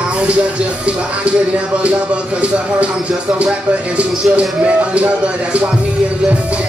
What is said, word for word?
I don't judge her, but I could never love her, cause to her I'm just a rapper, and soon she'll have met another. That's why me and Lil